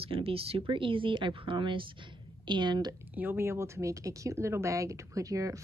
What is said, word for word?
It's going to be super easy, I promise, and you'll be able to make a cute little bag to put your